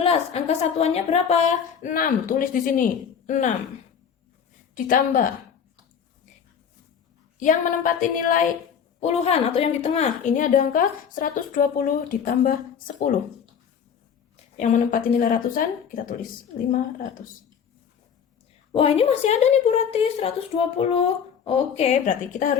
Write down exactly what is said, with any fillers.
belas. Angka satuannya berapa? enam. Tulis di sini. enam. Ditambah. Yang menempati nilai puluhan atau yang di tengah. Ini ada angka seratus dua puluh ditambah sepuluh. Yang menempati nilai ratusan, kita tulis lima ratus. Wah, ini masih ada nih Bu Rati, seratus dua puluh. Oke, berarti kita harus